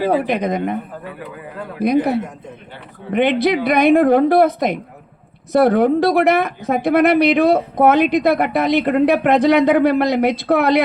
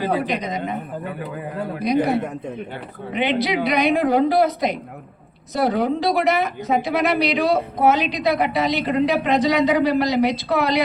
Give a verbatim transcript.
అవుతాయి కదన్నా, ఏం కాదు. బ్రెడ్జ్ డ్రైన్ రెండు వస్తాయి. సో రెండు కూడా సత్యమన మీరు క్వాలిటీతో కట్టాలి. ఇక్కడ ఉండే ప్రజలందరూ మిమ్మల్ని మెచ్చుకోవాలి.